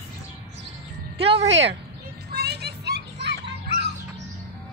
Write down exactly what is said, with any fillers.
Get over here.